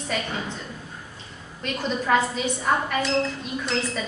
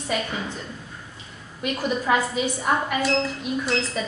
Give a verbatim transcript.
seconds. We could press this up arrow to increase the